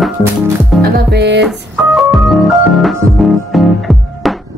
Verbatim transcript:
আল্লাহ হাফেজ।